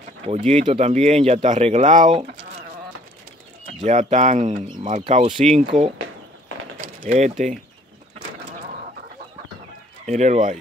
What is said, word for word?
Pollito también ya está arreglado. Ya están marcados cinco. Este. Mírelo ahí.